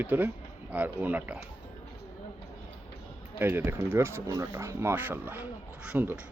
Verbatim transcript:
ভিতরে আর ওনাটা এই যে দেখুন ভিউয়ার্স ওনাটা মাশাআল্লাহ খুব সুন্দর।